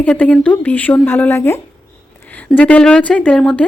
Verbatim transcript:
খেতে কিন্তু ভীষণ ভালো লাগে। যে তেল রয়েছে এই তেলের মধ্যে